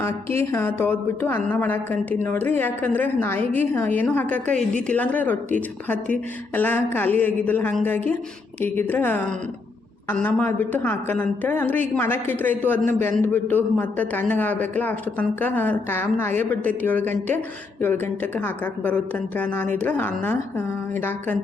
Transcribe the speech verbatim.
ಅಕ್ಕಿ ತೊಳೆದ್ಬಿಟ್ಟು ಅನ್ನ ಮಾಡಾಕಂತೀನಿ ನೋಡಿರಿ. ಯಾಕಂದ್ರೆ ನಾಯಿಗೆ ಏನೂ ಹಾಕಕ್ಕೆ ಇದ್ದಿತ್ತಿಲ್ಲ ಅಂದ್ರೆ ರೊಟ್ಟಿ ಚಪಾತಿ ಎಲ್ಲ ಖಾಲಿ ಆಗಿದ್ದಲ್ಲ, ಹಾಗಾಗಿ ಈಗಿದ್ರೆ ಅನ್ನ ಮಾಡಿಬಿಟ್ಟು ಹಾಕೋಣಂತೇಳಿ. ಅಂದರೆ ಈಗ ಮಾಡೋಕ್ಕಿಟ್ರಾಯ್ತು, ಅದನ್ನ ಬೆಂದ್ಬಿಟ್ಟು ಮತ್ತು ತಣ್ಣಗೆ ಆಗಬೇಕಲ್ಲ, ಅಷ್ಟು ತನಕ ಟೈಮ್ನ ಆಗೇ ಬಿಡ್ತೈತಿ. ಏಳು ಗಂಟೆ ಏಳು ಗಂಟೆಗೆ ಹಾಕಕ್ಕೆ ಬರುತ್ತಂತ ನಾನಿದ್ರೆ ಅನ್ನ ಇಡಾಕಂತ